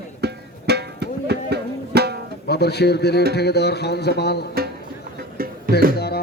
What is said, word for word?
बाबर शेर दिलीप ठेकेदार खान जमाल ठेकेदार